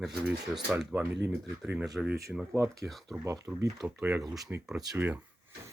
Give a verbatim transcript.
Нержавіюча сталь два міліметри, три нержавіючі накладки, труба в трубі, тобто як глушник працює.